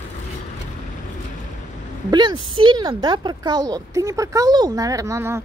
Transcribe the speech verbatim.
Блин, сильно, да, проколол? Ты не проколол, наверное, она